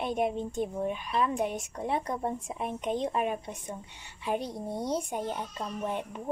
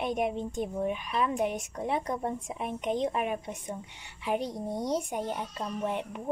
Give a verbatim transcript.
Aida binti Burham dari sekolah kebangsaan Kayu Arah Pesung. Hari ini saya akan buat buah